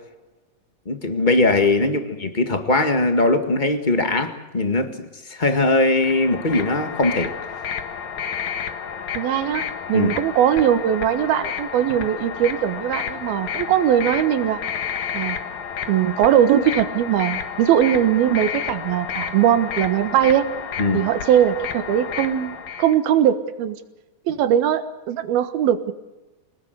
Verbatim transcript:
Bây giờ thì nói chung nhiều kỹ thuật quá, đôi lúc cũng thấy chưa đã, nhìn nó hơi hơi một cái gì nó không thiệt. Thực ra nhá, mình Ừ. cũng có nhiều người nói như bạn, cũng có nhiều người ý kiến kiểu như bạn, nhưng mà cũng có người nói với mình là, là ừ, có đầu tư kỹ thuật nhưng mà ví dụ như, như mấy cái cảnh là thả bom hoặc là máy bay ấy, Ừ. thì họ chê là kỹ thuật đấy không không không được, ừ, kỹ thuật đấy nó dựng nó không được